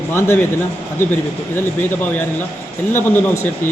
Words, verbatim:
ಬಾಂಧವ್ಯ ದಿನ ಅದು ಬೆರಿಬೇಕು. ಇದರಲ್ಲಿ ಭೇದ ಭಾವ ಯಾರಿಲ್ಲ, ಎಲ್ಲ ಬಂದು ನಾವು ಸೇರ್ತೀವಿ.